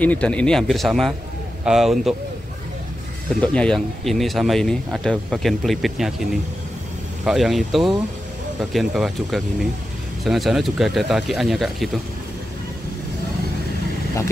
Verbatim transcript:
Ini dan ini hampir sama uh, untuk bentuknya, yang ini sama ini ada bagian pelipitnya gini. Kalau yang itu bagian bawah juga gini. Sana-sana juga ada takiannya kayak gitu.